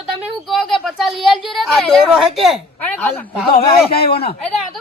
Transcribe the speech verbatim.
તમે હું કહો કે પચાસ લઈ આવજો રે આ દોરો હે કે અરે તો હવે આવી જાય વનો